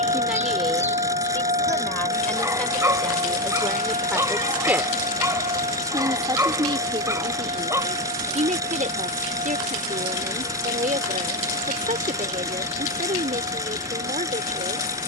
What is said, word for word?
nineteen ninety-eight speaks of a man and his identity Sandy as wearing a private jet. Teens such as me frequently see anything. You may criticize their country woman and way of wearing, but such a behavior, instead of making you feel more virtuous,